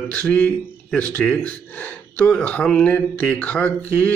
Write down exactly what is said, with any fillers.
Three sticks. तो हमने देखा कि